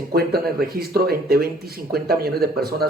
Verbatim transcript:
Se encuentra en el registro entre veinte y cincuenta millones de personas